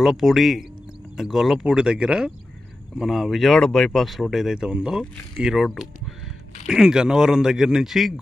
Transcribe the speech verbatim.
గొల్లపూడి గొల్లపూడి దగ్గర మన Vijayawada bypass road ఏదైతే ఉందో ఈ రోడ్డు గన్నవరం దగ్గర నుంచి